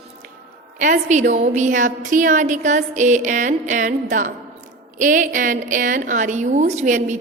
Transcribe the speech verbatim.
As we know, we have three articles, a, an and the. A and an are used when we